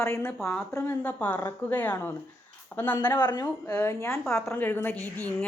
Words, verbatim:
പറയുന്നത് പാത്രം എന്താ പറക്കുകയാണോ എന്ന്. അപ്പം നന്ദന പറഞ്ഞു ഞാൻ പാത്രം കഴുകുന്ന രീതി ഇങ്ങനെ